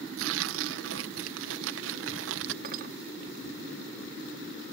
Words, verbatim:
(no speech)